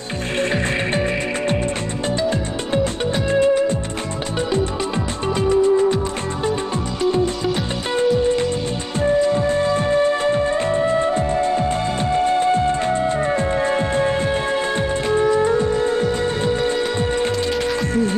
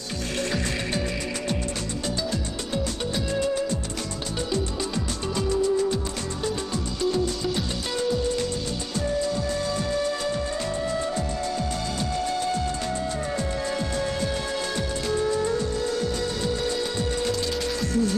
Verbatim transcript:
(no speech)